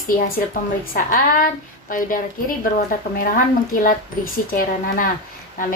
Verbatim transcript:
Di hasil pemeriksaan, payudara kiri berwarna kemerahan, mengkilat, berisi cairan nanah. Nah,